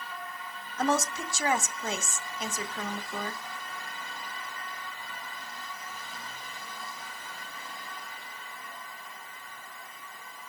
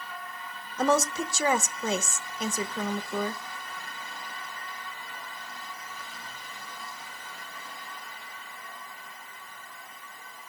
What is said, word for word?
"A most picturesque place," answered Colonel McClure.